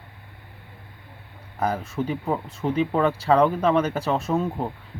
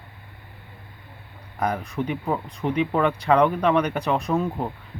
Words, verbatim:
আর Sudip Sudip product ছাড়াও কিন্তু আমাদের কাছে অসংখ্য